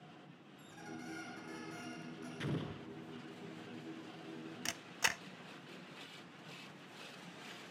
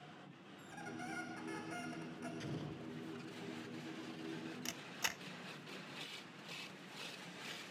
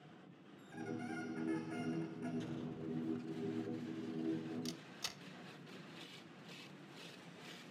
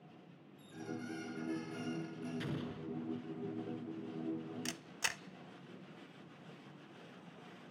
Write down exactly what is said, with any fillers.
(no speech)